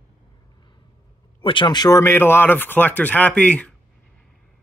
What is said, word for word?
which I'm sure made a lot of collectors happy.